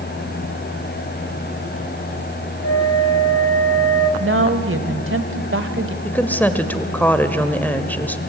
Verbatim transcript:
Now he had been tempted back again. He consented to a cottage on the edge and